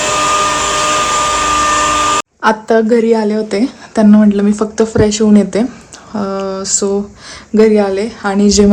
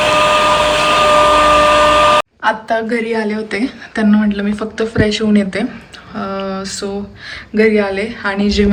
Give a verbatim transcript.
आत्ता घरी आले होते, त्यांना म्हटलं मी फक्त फ्रेश होऊन येते. सो घरी आले आणि जे